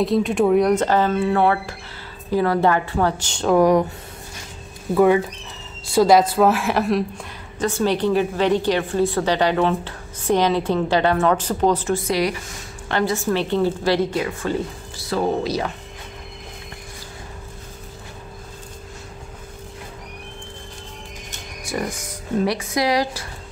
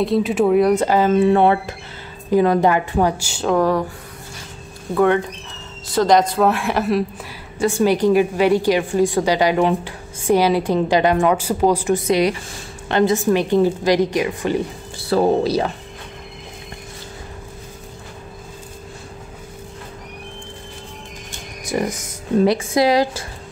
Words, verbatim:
making tutorials I am not, you know, that much uh, good, so that's why I'm just making it very carefully so that I don't say anything that I'm not supposed to say. I'm just making it very carefully. So yeah. Just mix it.